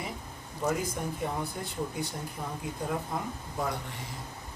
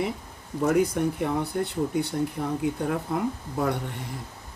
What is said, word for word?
बड़ी संख्याओं से छोटी संख्याओं की तरफ हम बढ़ रहे हैं।